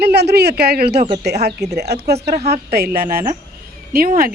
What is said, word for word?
ಇಲ್ಲಾಂದರೂ ಈಗ ಕೆಳಗೆ ಇಳಿದು ಹೋಗುತ್ತೆ ಹಾಕಿದರೆ, ಅದಕ್ಕೋಸ್ಕರ ಹಾಕ್ತಾ ಇಲ್ಲ ನಾನು. ನೀವು ಹಾಗೆ